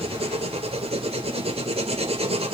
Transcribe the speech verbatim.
(no speech)